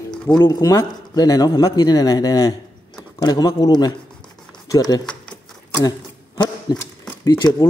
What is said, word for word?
volume không mắc. Đây này nó phải mắc như thế này này, đây này. Con này không mắc volume này. Trượt rồi. Đây này, hất này. Bị trượt volume.